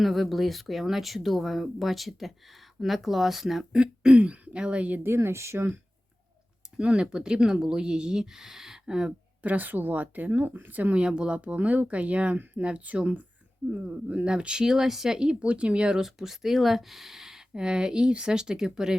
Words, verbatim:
Вона виблискує, вона чудова, бачите, вона класна. Але єдине, що ну, не потрібно було її прасувати. Ну, це моя була помилка, я на цьому навчилася, і потім я розпустила і все ж таки перейшла.